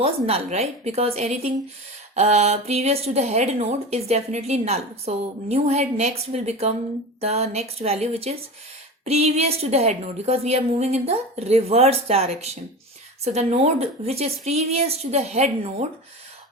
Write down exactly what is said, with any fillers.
was null, right? Because anything uh, previous to the head node is definitely null. So new head next will become the next value which is previous to the head node, because we are moving in the reverse direction. So the node which is previous to the head node